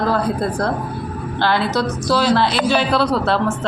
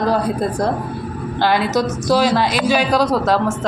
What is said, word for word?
आहे त्याचं आणि तो तो आहे ना एन्जॉय करत होता मस्त